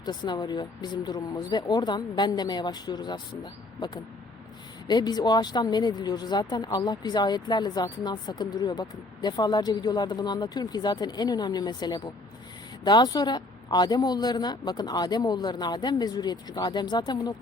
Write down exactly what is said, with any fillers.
noktasına varıyor bizim durumumuz ve oradan ben demeye başlıyoruz aslında. Bakın. Ve biz o ağaçtan men ediliyoruz. Zaten Allah bizi ayetlerle zatından sakındırıyor. Bakın defalarca videolarda bunu anlatıyorum ki zaten en önemli mesele bu. Daha sonra Ademoğullarına, bakın Ademoğullarına, Adem ve zürriyeti, çünkü Adem zaten bu noktada